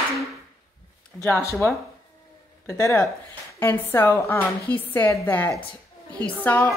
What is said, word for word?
Joshua, put that up. And so um, he said that he saw